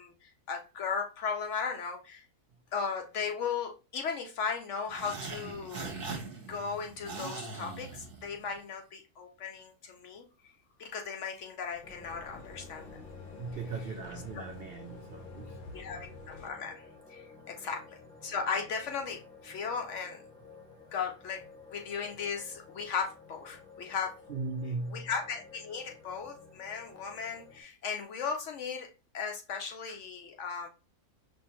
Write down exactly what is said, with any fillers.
a girl problem, I don't know, uh, they will, even if I know how to go into those topics, they might not be opening to me because they might think that I cannot understand them. Because you're not, you're not a man. So. Yeah, because I'm not a man. Exactly. So I definitely feel and got like with you in this, we have both. We have Mhm. we have and we need both men, women, and we also need especially uh,